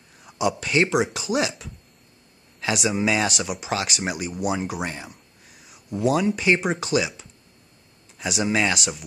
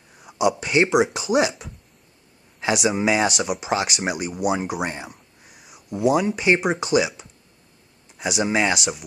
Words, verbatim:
A paper clip has a mass of approximately one gram. One paper clip has a mass of